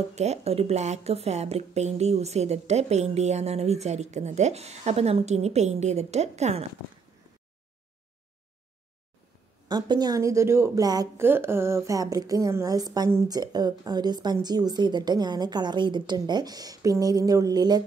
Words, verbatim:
ഒക്കെ ഒരു black fabric paint use ചെയ്തിട്ട് പെയിൻറ് ചെയ്യാമെന്നാണ് വിചാരിക്കുന്നത്. അപ്പോൾ നമുക്കിനി പെയിൻറ് ചെയ്തിട്ട് കാണാം. അപ്പം ഞാനിതൊരു ബ്ലാക്ക് ഫാബ്രിക് നമ്മൾ സ്പഞ്ച് ഒരു സ്പഞ്ച് യൂസ് ചെയ്തിട്ട് ഞാൻ കളർ ചെയ്തിട്ടുണ്ട്. പിന്നെ ഇതിൻ്റെ ഉള്ളിൽ